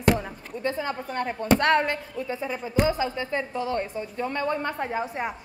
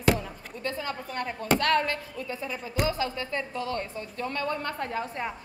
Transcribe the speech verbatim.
persona. Usted es una persona responsable, usted es respetuosa, usted es todo eso. Yo me voy más allá, o sea,